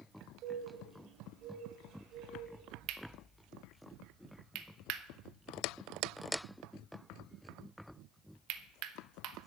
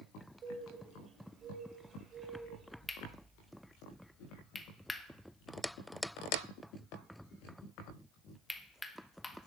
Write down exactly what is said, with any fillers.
(no speech)